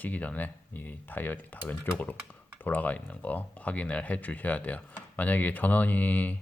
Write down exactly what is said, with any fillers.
찌기 전에 이 다이얼이 다 왼쪽으로 돌아가 있는 거 확인을 해 주셔야 돼요. 만약에 전원이